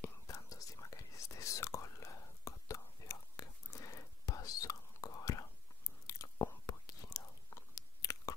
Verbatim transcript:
Intanto si magari stesso col cotton fioc passo ancora un pochino